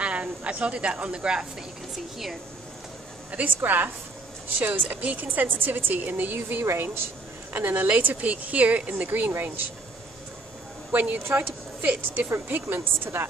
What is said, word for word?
and I plotted that on the graph that you can see here. Now, this graph shows a peak in sensitivity in the U V range and then a later peak here in the green range. When you try to fit different pigments to that